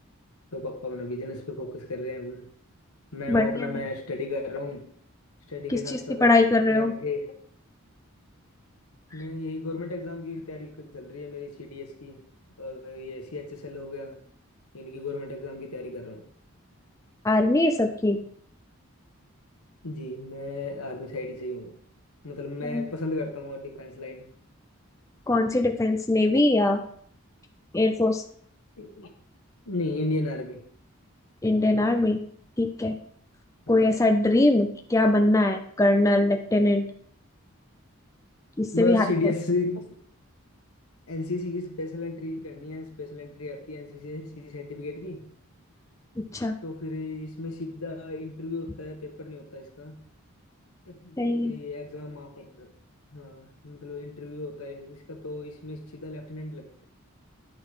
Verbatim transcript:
तो पापा अपना बिजनेस पे फोकस कर रहे हैं अब। मैं हूँ अपना, बढ़िया है। मैं स्टडी कर रहा हूँ। स्टडी के किस साथ चीज़ की साथ पढ़ाई कर रहे हो? बैंक के, मैं यही गवर्नमेंट एग्जाम की तैयारी कर चल रही है मेरी, सी डी एस की और ये सी एच एस एल हो गया, इनकी गवर्नमेंट एग्जाम की तैयारी कर रहा हूँ। आर्मी है सबकी? जी, मैं आर्मी साइड से ही हूँ, मतलब मैं हम्म। पसंद करता हूँ डिफेंस लाइन। कौन सी डिफेंस, नेवी या एयरफोर्स? नहीं, इंडियन आर्मी। Indian army. ठीक है। कोई ऐसा ड्रीम, क्या बनना है, कर्नल, लेफ्टिनेंट, इससे भी बस सी डी हटके? एस एन सी सी की स्पेशल एंट्री करनी है, स्पेशल एंट्री आती है एन सी सी सर्टिफिकेट की। अच्छा। तो फिर इसमें सीधा इंटरव्यू होता है, पेपर नहीं होता इसका, सही है। ये एग्ज़ाम आप, हाँ मतलब इंटरव्यू होता है इसका, तो इसमें सीधा लेफ्टिनेंट लगता है।